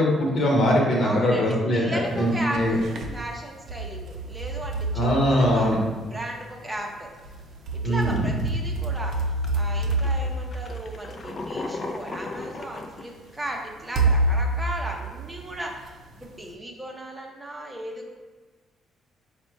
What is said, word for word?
పూర్తిగా మారిపోయింది. అందరూ డ్రెస్సులు ఏంటంటే ఫ్యాషన్ స్టైలింగ్ లేదు అంటే బ్రాండ్ ఒక యాప్ ఇట్లాగా ప్రతిదీ కూడా ఇంకా ఏమంటారు మనకి మీషో, అమెజాన్, ఫ్లిప్కార్ట్ ఇట్లా రకరకాల అన్ని కూడా ఇప్పుడు టీవీ కొనాలన్నా ఏది